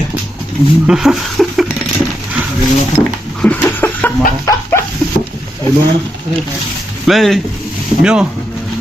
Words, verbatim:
Le, Mio.